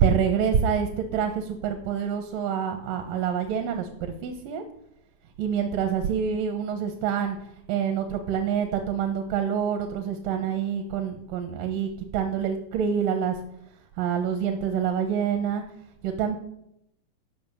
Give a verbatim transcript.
te regresa este traje súper poderoso a, a, a la ballena, a la superficie, y mientras así unos están en otro planeta tomando calor, otros están ahí, con, con, ahí quitándole el krill a, las, a los dientes de la ballena, yo también